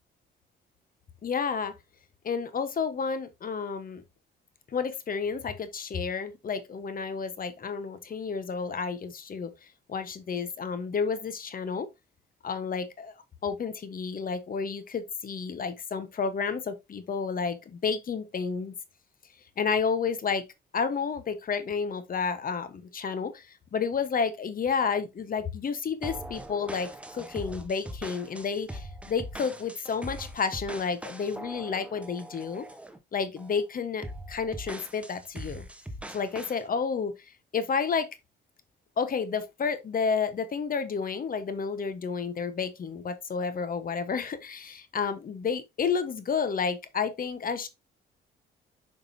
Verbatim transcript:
Yeah. And also one um one experience I could share, like when I was like, I don't know, ten years old, I used to watch this. Um, there was this channel on like Open T V, like where you could see like some programs of people like baking things. And I always like, I don't know the correct name of that um channel, but it was like, yeah, like you see these people like cooking, baking, and they they cook with so much passion, like they really like what they do, like they can kind of transmit that to you. So like I said, oh, if I like, okay, the first the the thing they're doing, like the meal they're doing, they're baking whatsoever or whatever, um they, it looks good, like I think I sh-